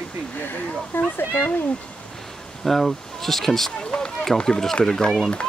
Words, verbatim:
How's it going? No, just can go give it a bit of goal and